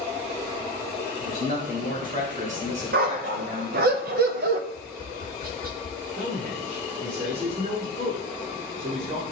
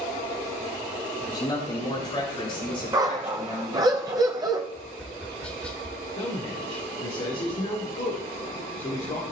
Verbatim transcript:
There's nothing more treacherous than this attraction down here. Stonehenge. He says he's no good, so he's gone.